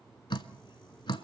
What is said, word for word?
(no speech)